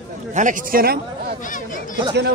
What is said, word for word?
Ana kichkina ham? Kichkina